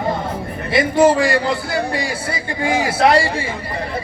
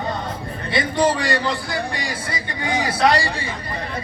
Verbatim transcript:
हिंदू भी, मुस्लिम भी, सिख भी, ईसाई भी